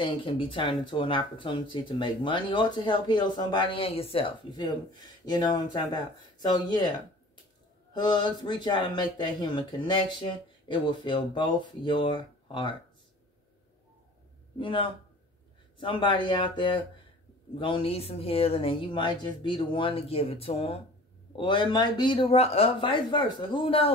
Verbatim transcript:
thing can be turned into an opportunity to make money or to help heal somebody and yourself. You feel me? You know what I'm talking about? So, yeah. Hugs, reach out and make that human connection. It will fill both your hearts. You know, somebody out there gonna need some healing, and you might just be the one to give it to them. Or it might be the uh, vice versa. Who knows?